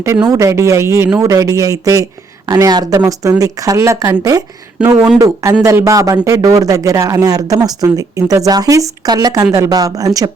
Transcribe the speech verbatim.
అంటే నువ్వు రెడీ అయ్యి, నువ్వు రెడీ అయితే అనే అర్థం వస్తుంది. ఖల్లక్ అంటే నువ్వు ఉండు, అందల్ బాబ్ అంటే డోర్ దగ్గర అనే అర్థం వస్తుంది. ఇంత జాహిజ్ ఖల్లక్ అందల్ బాబ్ అని చెప్తారు.